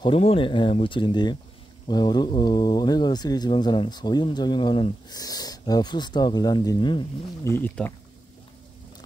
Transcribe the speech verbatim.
호르몬의 물질인데, 오메가 쓰리 지방산은 소염작용하는 프로스타글란딘이 있다.